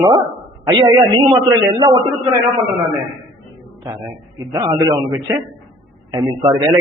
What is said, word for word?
ஐயா ஐயா நீங்க மாத்திரம் இல்லை, எல்லாம் ஒத்துக்கிறதுக்கு நான் என்ன பண்றேன், நானு தரேன். இதுதான் ஆண்டு அவனுக்கு வச்ச ஐ மீன் சாரி வேலை